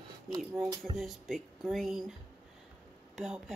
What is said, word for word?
need room for this big green bell pepper.